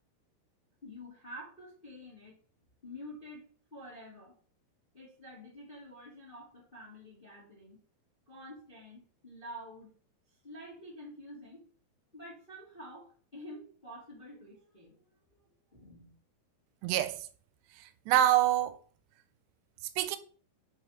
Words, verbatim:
You have to stay in it, muted forever. It's the digital version of the family gathering. Constant, loud, slightly confusing, but somehow impossible to escape. Yes. Now, speaking